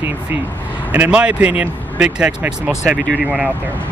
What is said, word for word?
feet. And in my opinion, Big Tex makes the most heavy duty one out there.